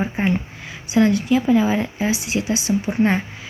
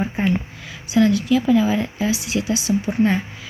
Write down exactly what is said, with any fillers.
Selanjutnya, penawaran elastisitas sempurna.